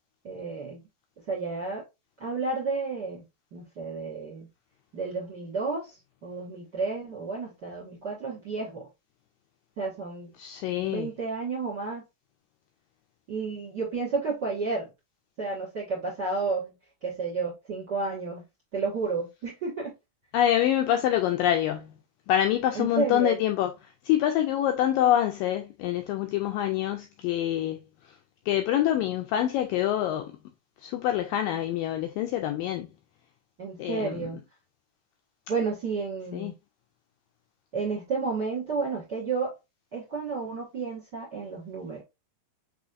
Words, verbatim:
Eh, o sea, ya hablar de, no sé, de, del dos mil dos o dos mil tres o bueno, hasta dos mil cuatro es viejo. O sea, son Sí, veinte años o más. Y yo pienso que fue ayer. O sea, no sé, que ha pasado, qué sé yo, cinco años, te lo juro. ay, a mí me pasa lo contrario. Para mí pasó un En montón de serio. tiempo. Sí, pasa que hubo tanto avance en estos últimos años que, que de pronto mi infancia quedó súper lejana y mi adolescencia también. En serio. Em, Bueno, sí, en, sí, en este momento, bueno, es que yo, es cuando uno piensa en los números.